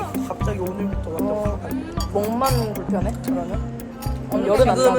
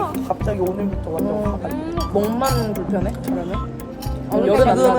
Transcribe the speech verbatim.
갑자기 오늘부터 완전 어, 목만 불편해? 그러면? 열은 안 나고?